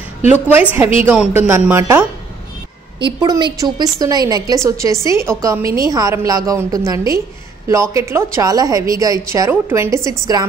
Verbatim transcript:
Look wise హెవీగా ఉంటుందన్నమాట. ఇప్పుడు మీకు చూపిస్తున్న ఈ నెక్లెస్ వచ్చేసి ఒక మినీ హారం లాగా ఉంటుందండి. లాకెట్లో చాలా హెవీగా ఇచ్చారు. Twenty six grams